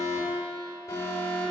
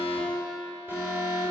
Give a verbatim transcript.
(no speech)